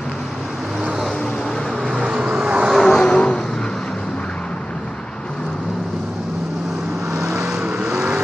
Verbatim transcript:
(no speech)